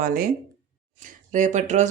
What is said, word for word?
రేపటి రోజు